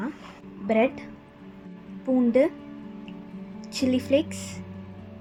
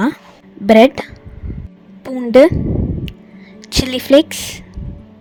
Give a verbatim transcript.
bread, பூண்டு, chilli flakes,